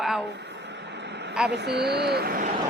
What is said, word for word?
เอาเอาไปซื้อ